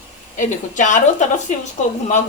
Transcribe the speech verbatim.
ये देखो चारों तरफ से उसको घुमा